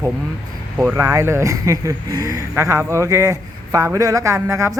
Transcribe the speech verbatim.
ผมโหดร้ายเลยนะครับโอเคฝากไว้ด้วยแล้วกันนะครับ